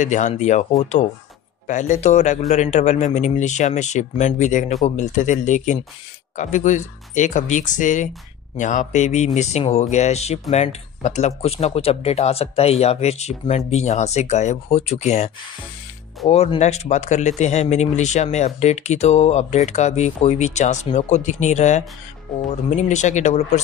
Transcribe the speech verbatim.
ध्यान दिया हो तो पहले तो रेगुलर इंटरवल में मिनी मिलिशिया में शिपमेंट भी देखने को मिलते थे, लेकिन काफ़ी कुछ एक वीक से यहाँ पे भी मिसिंग हो गया है शिपमेंट। मतलब कुछ ना कुछ अपडेट आ सकता है या फिर शिपमेंट भी यहाँ से गायब हो चुके हैं। और नेक्स्ट बात कर लेते हैं मिनी मिलिशिया में अपडेट की, तो अपडेट का भी कोई भी चांस मेरे को दिख नहीं रहा है। और मिनी मिलिशिया के डेवलपर्स